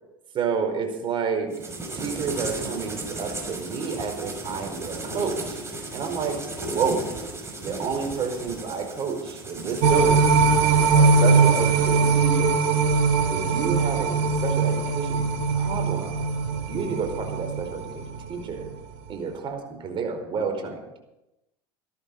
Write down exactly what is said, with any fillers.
So it's like teachers are coming to up to me as if I'm their coach. And I'm like, whoa, the only persons I coach in this building are special education teachers. If you have a special education problem, you need to go talk to that special education teacher in your class because they are well trained.